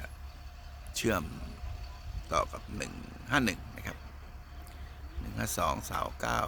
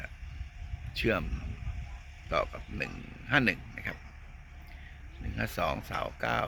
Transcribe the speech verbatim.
เชื่อมต่อกับหนึ่งห้าหนึ่งนะครับหนึ่งห้าสองเสาเก้า